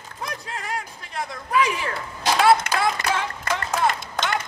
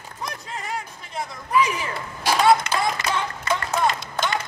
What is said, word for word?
Put your hands together right here. Up, up, up, up, up, up,